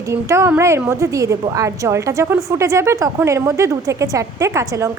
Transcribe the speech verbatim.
ডিমটাও আমরা এর মধ্যে দিয়ে দেবো। আর জলটা যখন ফুটে যাবে তখন এর মধ্যে দু থেকে চারটে কাঁচা লঙ্কা